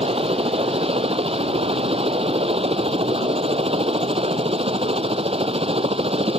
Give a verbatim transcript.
(no speech)